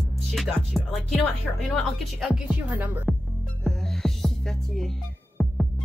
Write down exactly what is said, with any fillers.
She got you. Like, you know what? Here, you know what? I'll get you. I'll get you her number. Euh, je suis fatiguée.